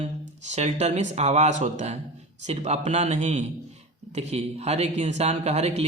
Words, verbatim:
Shelter means आवास होता है, सिर्फ अपना नहीं। देखिए हर एक इंसान का, हर एक